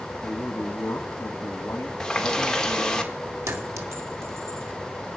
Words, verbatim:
maybe we work with the one other uh